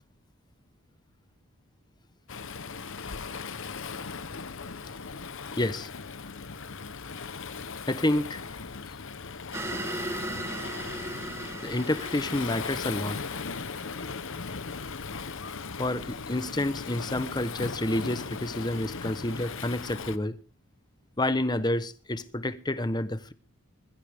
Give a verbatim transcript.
Yes, I think the interpretation matters a lot. For instance, in some cultures, religious criticism is considered unacceptable, while in others, it's protected under the f-